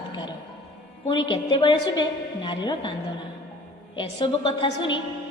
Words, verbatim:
ବଳାତ୍କାର। ପୁଣି କେତେବେଳେ ଶୁଭେ ନାରୀର କାନ୍ଦଣା। ଏସବୁ କଥା ଶୁଣି